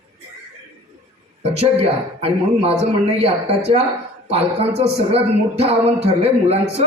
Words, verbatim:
लक्षात घ्या. आणि म्हणून माझं म्हणणं आहे की आत्ताच्या पालकांचं सगळ्यात मोठं आव्हान ठरलंय मुलांचं